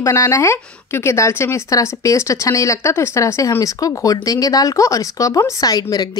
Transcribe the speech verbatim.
बनाना है क्योंकि दालचे में इस तरह से पेस्ट अच्छा नहीं लगता, तो इस तरह से हम इसको घोट देंगे दाल को और इसको अब हम साइड में रख देंगे।